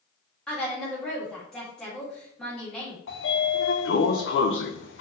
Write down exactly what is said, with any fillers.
I've had another row with that deaf devil. My new name. Doors closing.